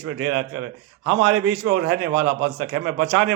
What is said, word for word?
में डेरा करे, हमारे बीच में वो रहने वाला बन सके, हमें बचाने